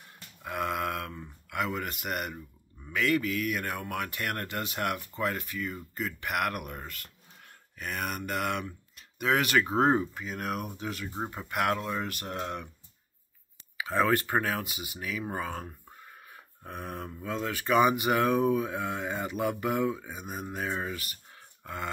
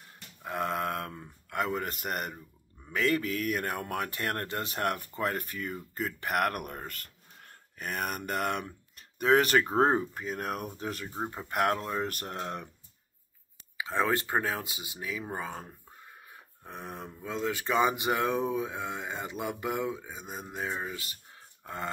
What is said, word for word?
Um, I would have said maybe, you know, Montana does have quite a few good paddlers. And um, there is a group, you know, there's a group of paddlers. Uh, I always pronounce his name wrong. Um, well, there's Gonzo uh, at Love Boat, and then there's uh,